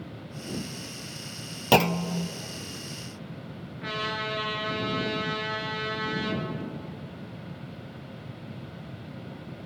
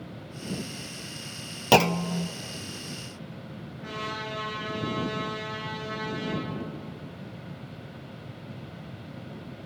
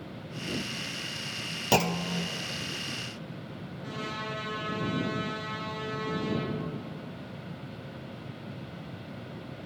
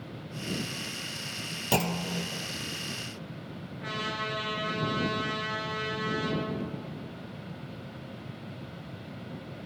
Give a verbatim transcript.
(no speech)